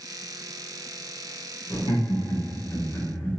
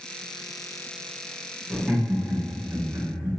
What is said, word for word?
(no speech)